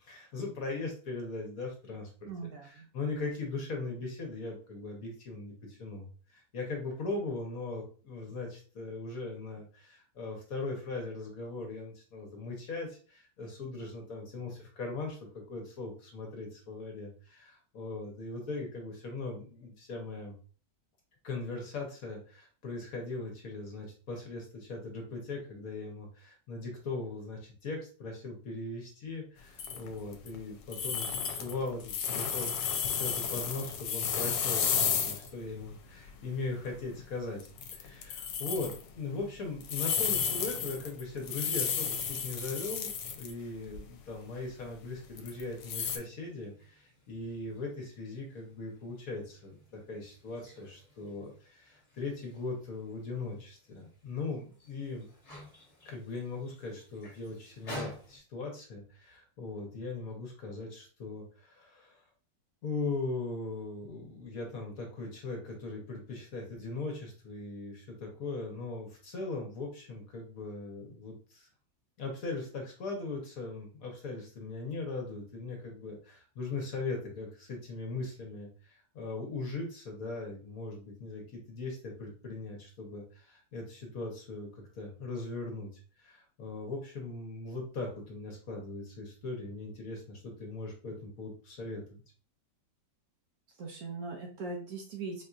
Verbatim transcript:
За проезд передать, да, в Ну транспорте. да. Но никакие душевные беседы я как бы объективно не потяну. Я как бы пробовал, но, э, значит, э, уже на, э, второй фразе разговора я начинал там мычать, э, судорожно там тянулся в карман, чтобы какое-то слово посмотреть в словаре. Вот. И в итоге как бы всё равно, м, вся моя конверсация происходила через, значит, посредство чата GPT, когда я ему надиктовывал, значит, текст, просил перевести, вот, и потом всувал этот телефон человеку под нос, чтобы он прочёл, что я ему имею хотеть сказать. Вот. В общем, на фоне всего этого я как бы себе друзей особо тут не завёл, и там мои самые близкие друзья — это мои соседи. И в этой связи как бы и получается такая ситуация, что третий год в одиночестве. Ну и как бы я не могу сказать, что я очень сильно рад этой ситуации. Вот. Я не могу сказать, что о, я там такой человек, который предпочитает одиночество и всё такое. Но в целом, в общем, как бы вот обстоятельства так складываются, м, обстоятельства меня не радуют, и мне как бы нужны советы, как с этими мыслями, э, ужиться, да, и, может быть, не знаю, какие-то действия предпринять, чтобы эту ситуацию как-то развернуть. Э, в общем, вот так вот у меня складывается история. Мне интересно, что ты можешь по этому поводу посоветовать. Слушай, ну это действительно